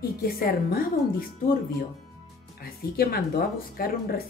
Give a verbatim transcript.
y que se armaba un disturbio, así que mandó a buscar un recipiente